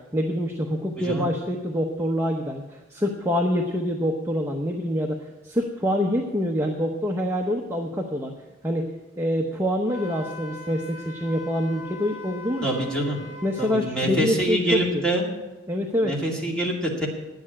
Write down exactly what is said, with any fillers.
ne bileyim işte hukukiye başlayıp da doktorluğa giden, sırf puanı yetiyor diye doktor olan, ne bileyim ya da sırf puanı yetmiyor yani doktor hayali olup da avukat olan. Hani e, puanına göre aslında biz meslek seçimi yapılan bir ülkede olduğumuz. Tabii canım. Mesela tabii. M F S'ye gelip de evet evet. M F S'ye gelip de tek